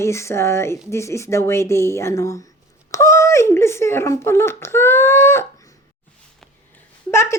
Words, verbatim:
is uh, this is the way they ano. Oh, English serum pala ka. Bakit